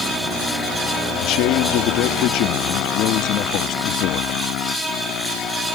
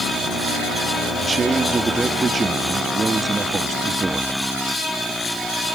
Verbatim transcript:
Chairs of the deck for Jane rose in a host before them.